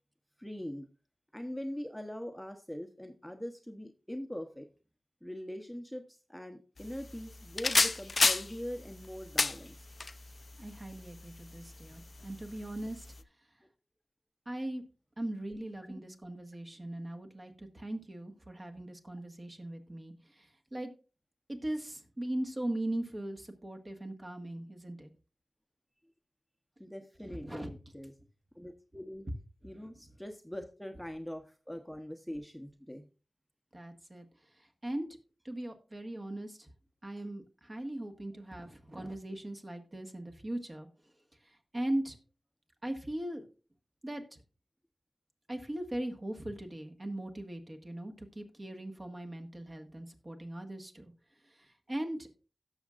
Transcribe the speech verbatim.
freeing. And when we allow ourselves and others to be imperfect, relationships and inner peace both become healthier and more balanced. I highly agree to this, dear. And to be honest, I am really loving this conversation, and I would like to thank you for having this conversation with me. Like, it has been so meaningful, supportive, and calming, isn't it? Definitely it is. And it's really, you know, stress buster kind of a conversation today. That's it. And to be o- very honest, I am highly hoping to have conversations like this in the future. And I feel that I feel very hopeful today and motivated, you know, to keep caring for my mental health and supporting others too. And